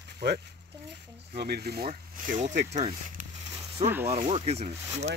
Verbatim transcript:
What? You want me to do more? Okay, we'll take turns. Sort of a lot of work, isn't it?